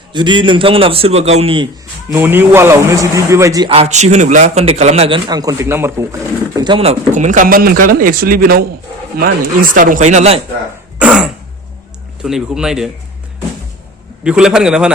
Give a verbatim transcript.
जुदि नोंथांमोनाबो सोरबा गावनि न'नि वालावनो जुदि बेबायदि आखि होनोब्ला कन्टेक्ट खालामनो हागोन आं कन्टेक्ट नाम्बारखौ नोंथांमोना कमेन्ट खालामबानो मोनखागोन एक्चुअलि बेनाव मा होनो इन्स्टा दंखायो नालाय थ' नैबेखौ नायदो बेखौलाय फानगोन ना फाना